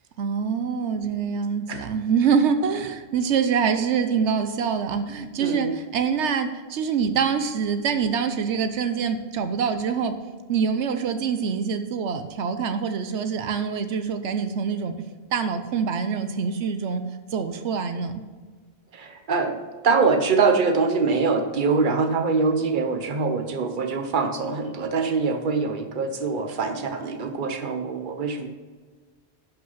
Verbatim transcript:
哦，这个样子啊，那确实还是挺搞笑的啊。就是，对。哎，那就是你当时在你当时这个证件找不到之后，你有没有说进行一些自我调侃，或者说是安慰，就是说赶紧从那种大脑空白的那种情绪中走出来呢？呃，当我知道这个东西没有丢，然后他会邮寄给我之后，我就我就放松很多，但是也会有一个自我反省的一个过程，我我为什么